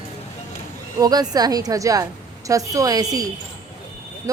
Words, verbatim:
ઓગણસાઠ હજાર છસો એંસી